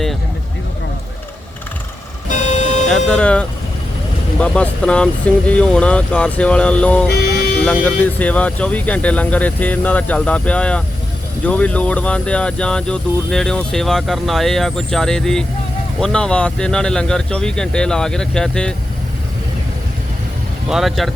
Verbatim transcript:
ਇੱਧਰ ਬਾਬਾ ਸਤਨਾਮ ਸਿੰਘ ਜੀ ਹੋਣਾ ਕਾਰ ਸੇਵਾ ਵੱਲੋਂ ਲੰਗਰ ਦੀ ਸੇਵਾ ਚੌਵੀ ਘੰਟੇ ਲੰਗਰ ਇੱਥੇ ਇਹਨਾਂ ਦਾ ਚੱਲਦਾ ਪਿਆ ਆ। ਜੋ ਵੀ ਲੋੜਵੰਦ ਆ ਜਾਂ ਜੋ ਦੂਰ ਨੇੜਿਓਂ ਸੇਵਾ ਕਰਨ ਆਏ ਆ ਕੋਈ ਚਾਰੇ ਦੀ, ਉਹਨਾਂ ਵਾਸਤੇ ਇਹਨਾਂ ਨੇ ਲੰਗਰ ਚੌਵੀ ਘੰਟੇ ਲਾ ਕੇ ਰੱਖਿਆ ਇੱਥੇ। ਮਹਾਰਾਜ ਚੜ੍ਹ